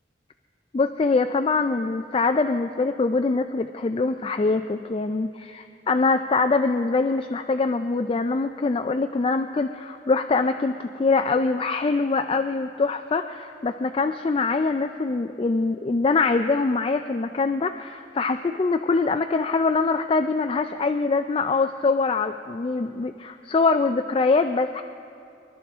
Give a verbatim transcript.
بصي، هي طبعا السعادة بالنسبة لك وجود الناس اللي بتحبيهم في حياتك يعني. انا السعادة بالنسبة لي مش محتاجة مجهود. يعني انا ممكن اقولك ان انا ممكن رحت اماكن كتيرة قوي وحلوة قوي وتحفة، بس ما كانش معايا الناس ال- ال- اللي انا عايزاهم معايا في المكان ده. فحسيت ان كل الاماكن الحلوة اللي انا روحتها دي ملهاش اي لازمة. اه، صور على يعني ب- صور وذكريات بس.